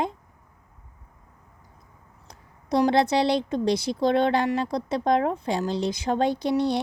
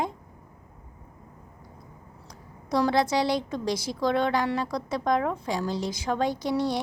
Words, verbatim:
তোমরা চাইলে একটু বেশি করেও রান্না করতে পারো, ফ্যামিলির সবাইকে নিয়ে